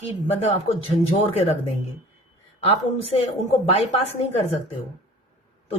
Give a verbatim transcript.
कि मतलब आपको झंझोर के रख देंगे। आप उनसे उनको बाईपास नहीं कर सकते हो। तो